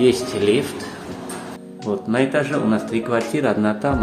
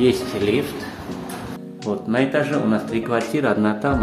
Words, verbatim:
Есть лифт. Вот на этаже у нас три квартиры, одна там.